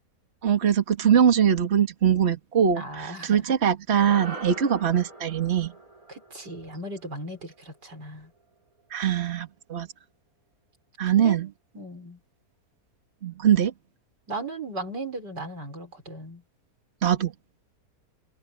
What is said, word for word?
어, 그래서 그 두 명 중에 누군지 궁금했고, 아, 둘째가 약간 애교가 많은 스타일이니. 그치. 아무래도 막내들이 그렇잖아. 아, 맞아, 맞아. 근데, 나는, 음, 근데, 나는 막내인데도 나는 안 그렇거든. 나도.